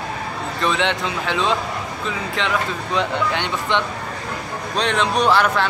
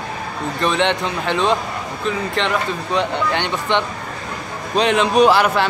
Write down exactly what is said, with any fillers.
وجولاتهم حلوة، وكل مكان رحته في كوا... يعني بختار كوالالمبور أعرف